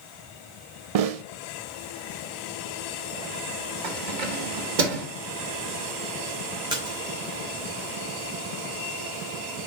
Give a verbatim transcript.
(no speech)